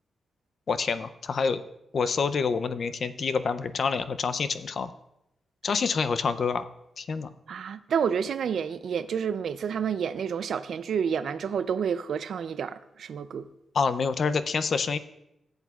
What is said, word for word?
我天呐，他还有我搜这个《我们的明天》第一个版本是张脸和张信成唱的，张信成也会唱歌啊！天呐，啊！但我觉得现在演演就是每次他们演那种小甜剧，演完之后都会合唱一点儿什么歌。啊，没有，他是在天赐声